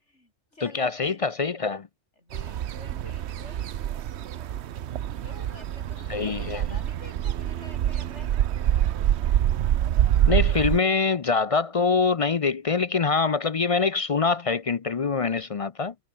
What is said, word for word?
तो क्या चलो सही ठीक था, सही था। है। सही तुमने है। ज्यादा नहीं देखते फिल्में वगैरह? नहीं, फिल्में ज्यादा तो नहीं देखते हैं, लेकिन हाँ मतलब ये मैंने एक सुना था, एक इंटरव्यू में मैंने सुना था